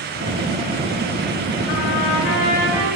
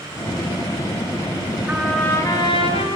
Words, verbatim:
(no speech)